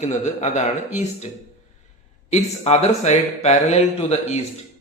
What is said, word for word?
അതാണ് east. It's other side parallel to the east.